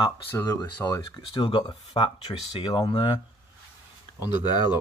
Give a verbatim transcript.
absolutely solid. It's still got the factory seal on there, under there, look.